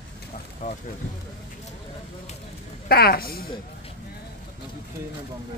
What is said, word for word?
Taş.